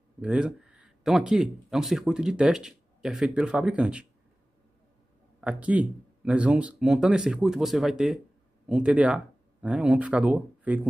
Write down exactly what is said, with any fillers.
beleza? Então aqui é um circuito de teste que é feito pelo fabricante. Aqui nós vamos montando esse circuito, você vai ter um T D A, né, um amplificador feito com